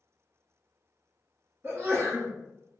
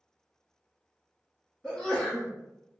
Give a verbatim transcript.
(no speech)